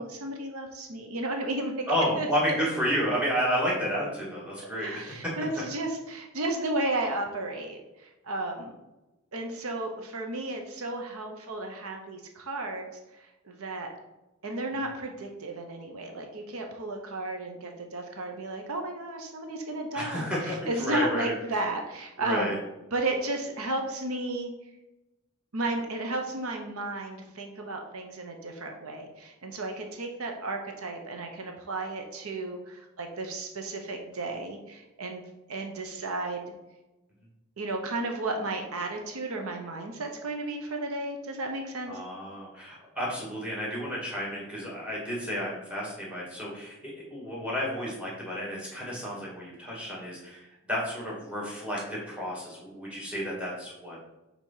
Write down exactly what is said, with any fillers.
somebody loves me, you know what I mean? Like, Oh, well, I mean, good for you. I mean, I I like that attitude, though. That's great. that's just just the way I operate. Um, and so for me, it's so helpful to have these cards that and they're not predictive in any way. Like you can't pull a card and get the death card and be like, "Oh my gosh, somebody's gonna die." It's Right, not like right, that. right. Um, but it just helps me my it helps my mind think about things in a different way. And so I can take that archetype and I can apply it to like the specific day and and decide, Mhm. you know, kind of what my attitude or my mindset's going to be for the day. Does that make sense? Uh, Absolutely, and I do wanna chime in 'cause I I did say I'm fascinated by it. So, it it wh what I've always liked about it, and it's kinda sounds like what you've touched on, is that sort of reflective process. W would you say that that's what